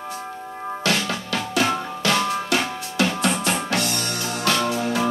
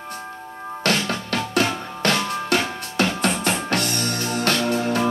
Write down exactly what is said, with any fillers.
(no speech)